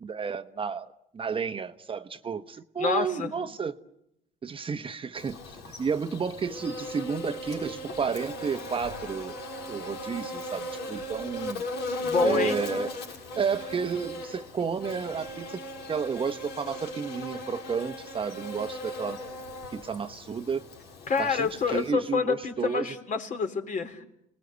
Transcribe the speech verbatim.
é, na, na lenha, sabe? Tipo, você, pô, nossa! Nossa! Tipo assim, e é muito bom porque de segunda a quinta, tipo, quarenta e quatro o rodízio, sabe? Tipo, então... Bom, é, hein? É, porque você come a pizza, eu gosto com a massa fininha, crocante, sabe? Não gosto daquela pizza maçuda. Cara, eu sou, eu sou fã da pizza maçuda, sabia?